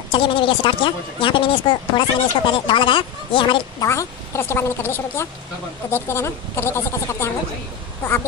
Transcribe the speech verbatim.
चलिए मैंने video start किया। यहाँ पे मैंने इसको थोड़ा सा मैंने इसको पहले दवा लगाया, ये हमारी दवा है। फिर उसके बाद मैंने करली शुरू किया। तो देखते रहना करली कैसे कैसे करते हैं हम लोग। तो आप